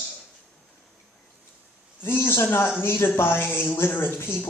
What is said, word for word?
These are not needed by a literate people.